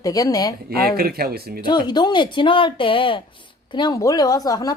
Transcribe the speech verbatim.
되겠네. 예, 아유, 그렇게 하고 있습니다. 저 이 동네 지나갈 때 그냥 몰래 와서 하나